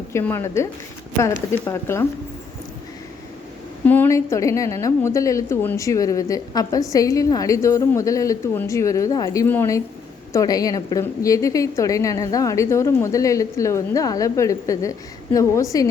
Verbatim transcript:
முக்கியமானது. இப்போ அதை பற்றி பார்க்கலாம். மோனை தொடைனா என்னென்னா முதல் எழுத்து ஒன்றி வருவது. அப்போ செயலில் அடிதோறும் முதல் எழுத்து ஒன்றி வருவது அடிமோனை தொடை எனப்படும். எதுகை தொடைனா தான் அடிதோறும் முதல் எழுத்தில் வந்து அளபெடுப்பது. இந்த ஓசை